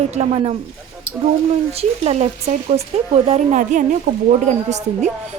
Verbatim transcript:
ఇట్లా మనం రూమ్ నుంచి ఇట్లా లెఫ్ట్ సైడ్కి వస్తే గోదావరి నది అని ఒక బోర్డు కనిపిస్తుంది.